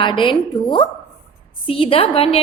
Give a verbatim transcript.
garden to see the banyan